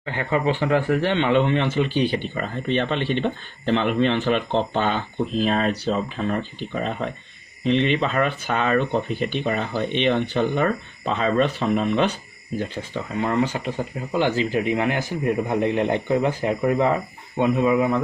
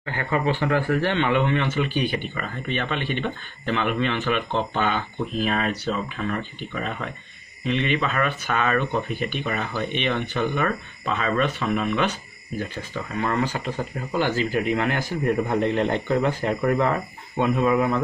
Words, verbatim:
শেষৰ প্ৰশ্নটো আছিল যে মালভূমি অঞ্চলত কি খেতি কৰা হয়। তো ইয়াৰ পৰা লিখি দিবা যে মালভূমি অঞ্চলত কপাহ, কুঁহিয়াৰ, জব, ধানৰ খেতি কৰা হয়। নীলগিৰি পাহাৰত চাহ আৰু কফি খেতি কৰা হয়। এই অঞ্চলৰ পাহাৰবোৰত চন্দন গছ যথেষ্ট হয়। মৰমৰ ছাত্ৰ ছাত্ৰীসকল, আজি ভিডিঅ'টো ইমানেই আছিল। ভিডিঅ'টো ভাল লাগিলে লাইক কৰিবা, শ্বেয়াৰ কৰিবা বন্ধুবৰ্গৰ মাজত।